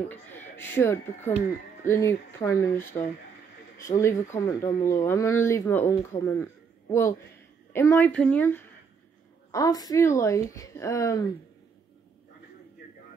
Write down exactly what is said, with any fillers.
should become the new Prime Minister. So leave a comment down below. I'm going to leave my own comment. Well, in my opinion, I feel like, um,